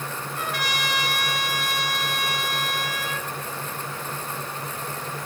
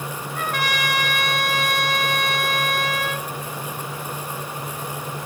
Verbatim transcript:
(no speech)